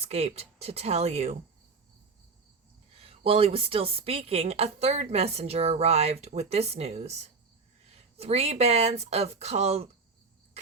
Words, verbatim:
escaped to tell you." While he was still speaking, a third messenger arrived with this news. Three bands of Chal-